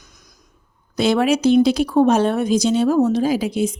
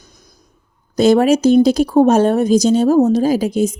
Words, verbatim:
তো এবারে তিনটেকে খুব ভালোভাবে ভেজে নেব বন্ধুরা। এটাকে